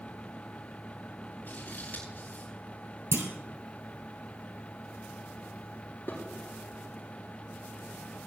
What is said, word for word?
(no speech)